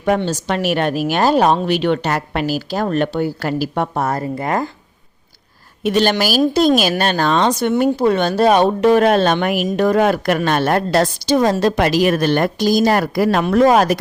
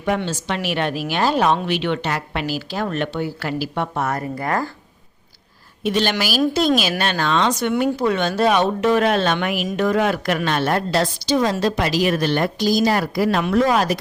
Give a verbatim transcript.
இப்போ மிஸ் பண்ணிடாதீங்க. Long video take பண்ணியிருக்கேன், உள்ளே போய் கண்டிப்பாக பாருங்கள். இதில் மெயின் திங் என்னென்னா, ஸ்விம்மிங் பூல் வந்து அவுட்டோராக இல்லாமல் இன்டோராக இருக்கிறனால டஸ்ட்டு வந்து படிகிறதில்ல, க்ளீனாக இருக்குது. நம்மளும் அதுக்கு